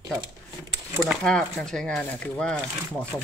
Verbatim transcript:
ครับคุณภาพการใช้งานเนี่ยถือว่าเหมาะสม